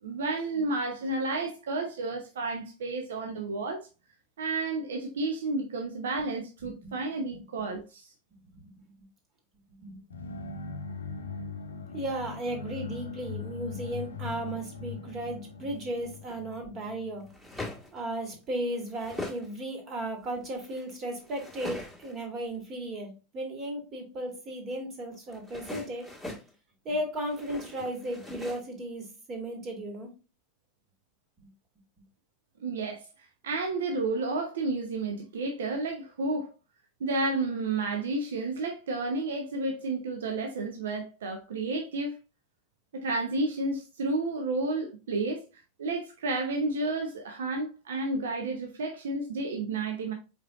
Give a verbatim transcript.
When marginalized cultures find space on the walls and education becomes balanced, truth finally calls. Yeah, I agree deeply. Museum uh, must be grudge bridges, uh, not barrier. A space where every uh, culture feels respected, never inferior. When young people see themselves represented, their confidence rises, their curiosity is cemented. You know. Yes, and the role of the museum educator, like who they are magicians, like turning exhibits into the lessons with uh, creative transitions through role plays, like scavengers hunt and guided reflections. They ignite imagination.